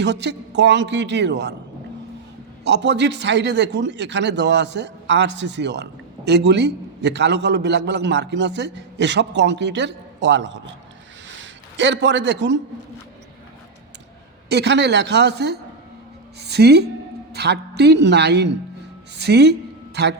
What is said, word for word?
হচ্ছে কংক্রিটের ওয়াল। অপোজিট সাইডে দেখুন এখানে দেওয়া আছে আরসিসি ওয়াল। এগুলি যে কালো কালো ব্ল্যাক ব্ল্যাক মার্কিং আছে এসব কংক্রিটের ওয়াল হবে। এরপরে দেখুন এখানে লেখা আছে C thirty nine C thirty